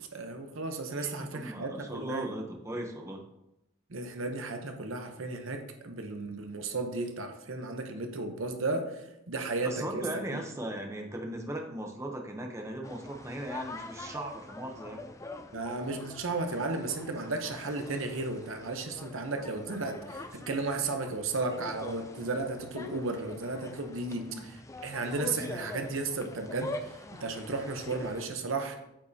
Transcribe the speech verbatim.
آه، وخلاص اصل الناس عارفين طب ما حياتنا شاء الله، كلها. والله طب كويس والله. لأن احنا دي حياتنا كلها عارفين هناك بال- بالمواصلات دي، انت عارفين عندك المترو والباص ده، ده بس حياتك يا برضه يعني يا اسطى. اسطى، يعني انت بالنسبه لك مواصلاتك هناك يعني غير مواصلاتنا هنا، يعني مش مش شعب في مؤاخذه يعني. ما مش بتتشعبط يا معلم، بس انت ما عندكش حل تاني غيره. انت معلش اصل انت عندك لو اتزنقت هتكلم واحد صاحبك يوصلك، لو اتزنقت هتطلب اوبر، لو اتزنقت هتطلب ديدي. احنا عندنا لسه احنا الحاجات دي لسه، انت بجد انت عشان تروح مشوار معلش يا صلاح